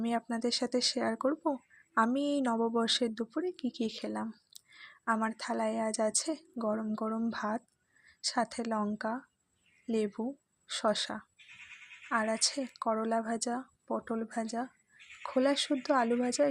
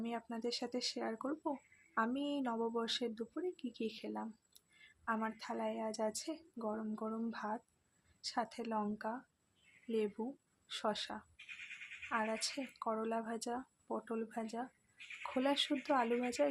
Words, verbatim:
আমি আপনাদের সাথে শেয়ার করব আমি এই নববর্ষের দুপুরে কি কি খেলাম। আমার থালায় আজ আছে গরম গরম ভাত, সাথে লঙ্কা, লেবু, শসা, আর আছে করলা ভাজা, পটল ভাজা, খোলা শুদ্ধ আলু ভাজা